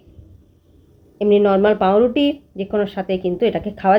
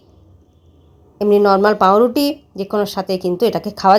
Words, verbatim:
এমনি নর্মাল পাউরুটি যে কোনোর সাথে কিন্তু এটাকে খাওয়া